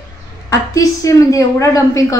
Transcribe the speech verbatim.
अतिशय म्हणजे एवढा डम्पिंग